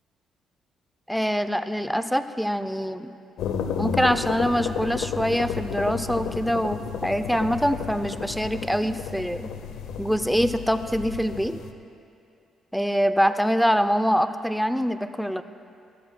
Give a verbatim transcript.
آه لا للأسف يعني، ممكن عشان أنا مشغولة شوية في الدراسة وكده وفي حياتي عامة، فمش بشارك قوي في جزئية الطبخ دي في البيت. آه بعتمد على ماما أكتر، يعني إني باكل الغدا.